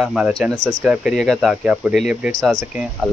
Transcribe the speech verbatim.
हमारा channel subscribe करिएगा ताकि आपको डेली अपडेट्स आ सकें।